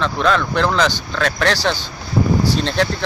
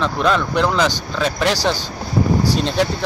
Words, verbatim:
natural, fueron las represas cinegéticas